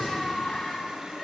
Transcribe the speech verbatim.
(no speech)